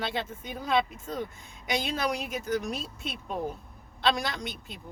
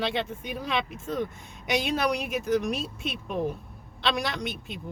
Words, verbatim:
I got to see them happy too. And you know, when you get to meet people, I mean, not meet people,